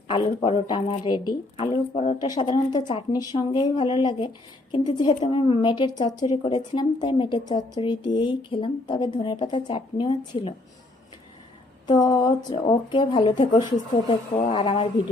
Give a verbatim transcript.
আলুর পরোটা আমার রেডি। আলুর পরোটা সাধারণত চাটনির সঙ্গেই ভালো লাগে, কিন্তু যেহেতু আমি মেটের চচ্চড়ি করেছিলাম তাই মেটের চচ্চড়ি দিয়েই খেলাম, তবে ধনেপাতা চাটনিও ছিল। তো ওকে, ভালো থেকো, সুস্থ থেকো, আর আমার ভিডিও